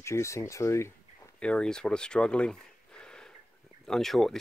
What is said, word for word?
reducing to areas what are struggling. Unsure what this